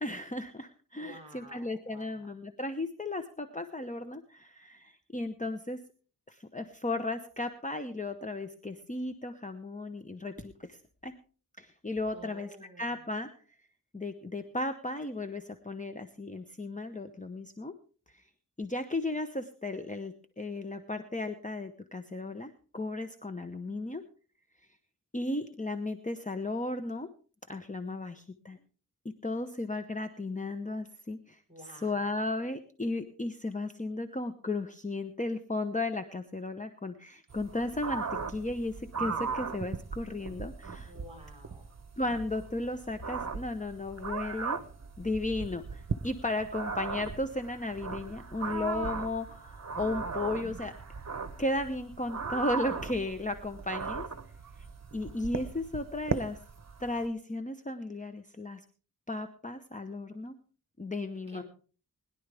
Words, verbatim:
Siempre le Guau, decían a mi guau. mamá: "¿Trajiste las papas al horno?". Y entonces f eh, forras capa y luego otra vez quesito, jamón y y repites. Ay, y luego otra vez la Oh. capa de de papa y vuelves a poner así encima lo lo mismo. Y ya que llegas hasta el el eh, la parte alta de tu cacerola, cubres con aluminio y la metes al horno a flama bajita, y todo se va gratinando así Guau. suave, y y se va haciendo como crujiente el fondo de la cacerola con con toda esa mantequilla y ese queso que se va escurriendo. Guau. Cuando tú lo sacas, no, no, no, huele divino. Y para acompañar tu cena navideña, un lomo o un pollo, o sea, queda bien con todo lo que lo acompañes. Y y esa es otra de las tradiciones familiares, las papas al horno de mi Qué mamá.